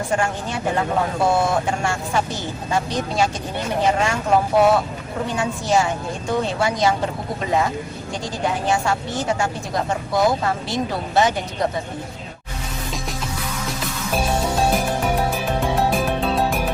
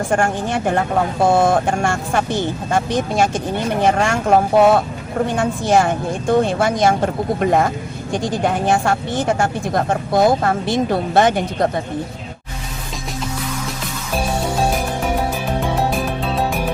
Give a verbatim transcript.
Serang ini adalah kelompok ternak sapi, tetapi penyakit ini menyerang kelompok ruminansia, yaitu hewan yang berkuku belah. Jadi tidak hanya sapi, tetapi juga kerbau, kambing, domba, dan juga babi.